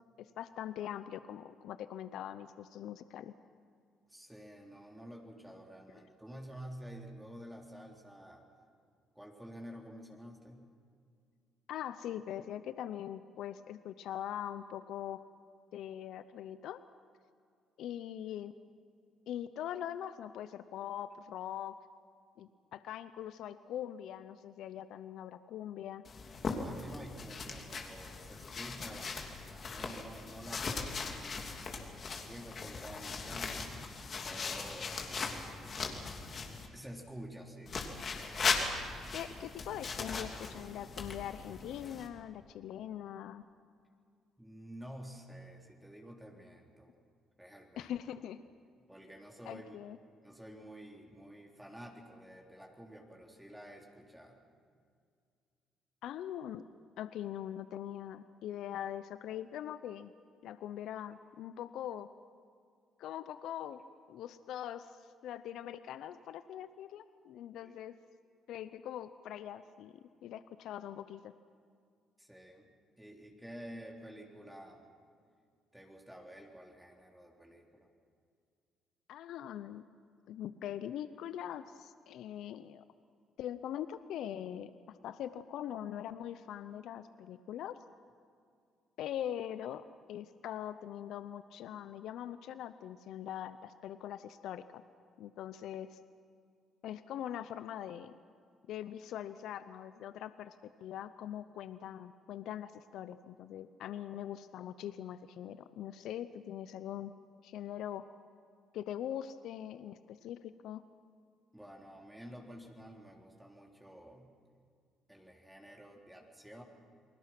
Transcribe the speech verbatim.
es bastante amplio, como, como te comentaba, mis gustos musicales. Sí, no, no lo he escuchado realmente. Tú mencionaste ahí de- luego de la salsa, ¿cuál fue el género que mencionaste? Ah, sí, te decía que también pues escuchaba un poco de reggaetón y, y todo lo demás, no puede ser pop, rock, y acá incluso hay cumbia, no sé si allá también habrá cumbia. No, aquí no hay cumbia, pero se escucha la cumbia. No, no, no la estoy aquí en República Dominicana, pero se escucha, sí. ¿Qué, qué tipo de cumbia escuchan? ¿La cumbia argentina, la chilena? No sé, si te digo te miento, realmente, porque no soy, Okay. no soy muy, muy fanático de, de la cumbia, pero sí la he escuchado. Ah, ok, no, no tenía idea de eso. Creí como que la cumbia era un poco, como un poco gustos latinoamericanos, por así decirlo. Entonces, creí que como por allá sí, sí la escuchabas un poquito. Sí. ¿Y, y qué película te gusta ver? ¿Cuál género de película? Ah, mm, películas. Eh, te comento que hasta hace poco no, no era muy fan de las películas, pero he estado teniendo mucha, me llama mucho la atención la- las películas históricas. Entonces, es como una forma de, de visualizar, ¿no? Desde otra perspectiva, cómo cuentan, cuentan las historias. Entonces, a mí me gusta muchísimo ese género. No sé, ¿tú tienes algún género que te guste en específico? Bueno, a mí en lo personal me gusta mucho el género de acción.